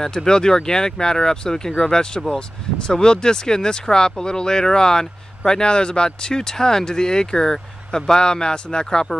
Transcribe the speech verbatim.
to build the organic matter up so we can grow vegetables. So we'll disc in this crop a little later on. Right now there's about two ton to the acre of biomass in that crop.